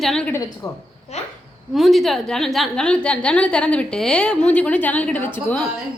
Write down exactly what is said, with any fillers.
ஜன்னல் கிட்ட வச்சுக்கோ. மூஞ்சி ஜன்னல் ஜன்னல் திறந்து விட்டு மூஞ்சி கொண்டு ஜன்னல் கிட்ட வச்சுக்கோ.